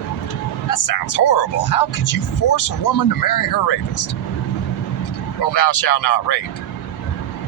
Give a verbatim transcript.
That sounds horrible. How could you force a woman to marry her rapist? Well, thou shalt not rape.